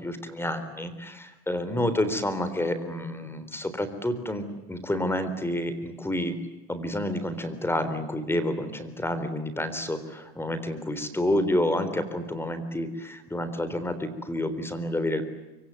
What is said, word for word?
Gli ultimi anni, uhm, noto insomma che, mhmm, soprattutto in in quei momenti in cui ho bisogno di concentrarmi, in cui devo concentrarmi, quindi penso a momenti in cui studio o anche appunto momenti durante la giornata in cui ho bisogno di avere